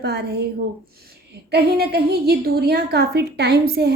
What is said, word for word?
पा रहे हो। कहीं ना कहीं ये दूरियां काफ़ी टाइम से